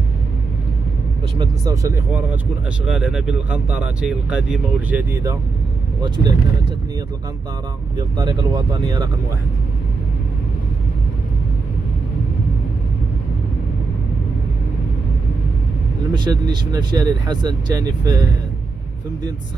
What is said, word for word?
باش ما تنساوش الاخوان غتكون اشغال هنا بين القنطرتين القديمه والجديده، وغتولي عندنا تثنيه القنطره ديال الطريق الوطنيه رقم واحد. المشهد اللي شفنا في شارع الحسن الثاني في في مدينه